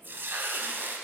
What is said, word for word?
(no speech)